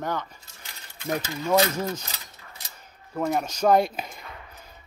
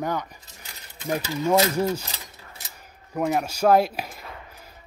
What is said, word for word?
out, making noises, going out of sight.